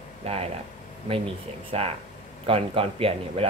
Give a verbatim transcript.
ได้แล้วไม่มีเสียงซ่าก่อนก่อนเปลี่ยนเนี่ยเวลา